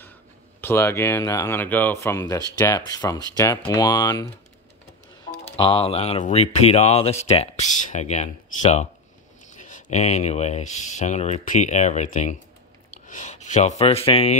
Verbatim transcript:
plug in. Uh, I'm going to go from the steps, from step one. All, I'm going to repeat all the steps again. So, anyways, I'm going to repeat everything. So, first thing